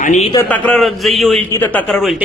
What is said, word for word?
आणि इथं तक्रार जी होईल तिथं तक्रार होईल.